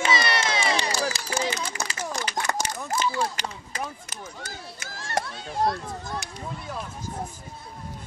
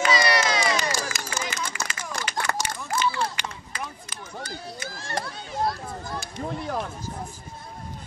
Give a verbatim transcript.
Ganz gut, ganz gut. Julian.